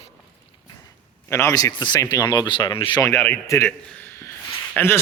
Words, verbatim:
And obviously it's the same thing on the other side. I'm just showing that I did it. And this